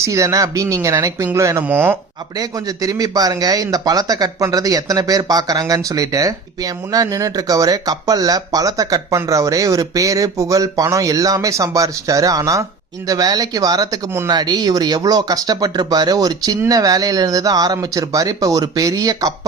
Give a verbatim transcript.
Easy தானே அப்படின்னு நீங்க நினைப்பீங்களோ என்னமோ. அப்படியே கொஞ்சம் திரும்பி பாருங்க, இந்த பழத்தை கட் பண்றது எத்தனை பேர் பாக்குறாங்கன்னு சொல்லிட்டு. இப்ப என் முன்னாடி நின்றுட்டு இருக்கவரு கப்பல்ல பழத்தை கட் பண்றவரு. இவர் பேரு புகழ் பணம் எல்லாமே சம்பாரிச்சிட்டாரு. ஆனா இந்த வேலைக்கு வரதுக்கு முன்னாடி இவர் எவ்வளவு கஷ்டப்பட்டிருப்பாரு. ஒரு சின்ன வேலையில இருந்து தான் ஆரம்பிச்சிருப்பாரு. இப்ப ஒரு பெரிய கப்பல்